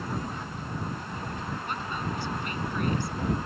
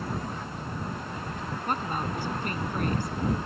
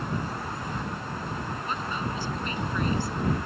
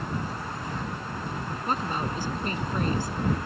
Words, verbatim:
Walkabout is a quaint phrase.